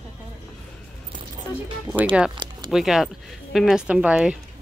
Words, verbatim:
We got, we got, we missed them by